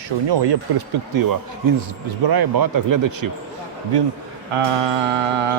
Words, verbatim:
що у нього є перспектива. Він збирає багато глядачів. Він а,